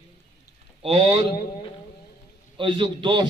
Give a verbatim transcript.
और अजुक दोह